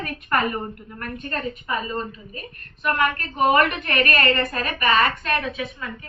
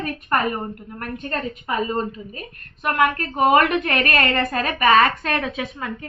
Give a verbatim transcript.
Rich పళ్ళు ఉంటుంది, మంచిగా రిచ్ పళ్ళు ఉంటుంది. సో మనకి గోల్డ్ జెరీ అయినా సరే బ్యాక్ సైడ్ వచ్చేసి మనకి